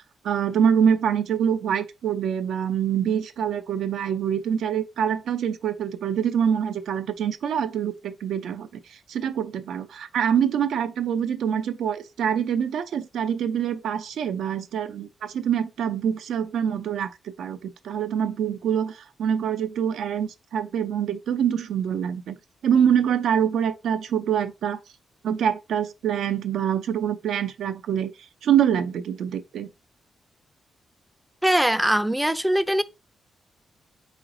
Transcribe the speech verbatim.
তোমার রুমের ফার্নিচার গুলো হোয়াইট করবে বা বেজ কালার করবে বা আইভরি, তুমি চাইলে কালারটাও চেঞ্জ করে ফেলতে পারো যদি তোমার মনে হয় যে কালারটা চেঞ্জ করলে হয়তো লুকটা একটু বেটার হবে, সেটা করতে পারো। আর আমি তোমাকে আরেকটা বলবো যে তোমার যে স্টাডি টেবিলটা আছে, স্টাডি টেবিলের পাশে বা পাশে তুমি একটা বুক শেলফের মতো রাখতে পারো, কিন্তু তাহলে তোমার বুক গুলো মনে করো যে একটু অ্যারেঞ্জ থাকবে এবং দেখতেও কিন্তু সুন্দর লাগবে। এবং মনে করো তার উপর একটা ছোট একটা ক্যাকটাস প্ল্যান্ট বা ছোট কোনো প্ল্যান্ট রাখলে সুন্দর লাগবে কিন্তু দেখতে। হ্যাঁ, আমি আসলে এটা নিয়ে